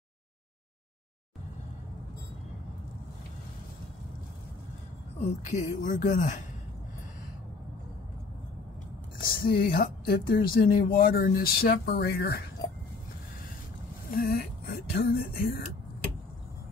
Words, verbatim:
Okay, we're gonna see how, if there's any water in this separator. All right, I turn it here.